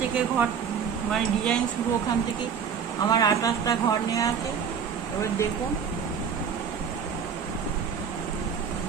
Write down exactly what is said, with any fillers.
থেকে ঘর মানে ডিজাইন শুরু ওখান থেকে আমার আঠাশটা ঘর নেওয়া আছে। এবার দেখুন